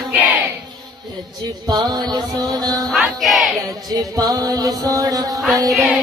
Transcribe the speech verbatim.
लजपाल सोना लजपाल सोना।